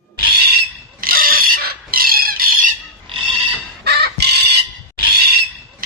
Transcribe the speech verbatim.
(no speech)